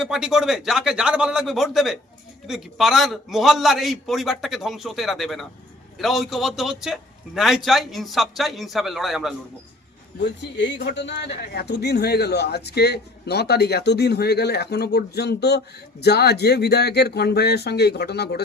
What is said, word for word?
Party করবে, যাকে যার ভালো লাগবে ভোট দেবে, কিন্তু পাড়ার মহল্লার এই পরিবারটাকে ধ্বংস হতে এরা দেবে না। এরা ঐক্যবদ্ধ হচ্ছে, ন্যায় চাই, ইনসাফ চাই, ইনসাফের লড়াই আমরা লড়বো। বলছি এই ঘটনার এতদিন হয়ে গেল, আজকে ন তারিখ, এতদিন হয়ে গেল এখনো পর্যন্ত যা যে বিধায়কের কনভয়ের সঙ্গে এই ঘটনা ঘটে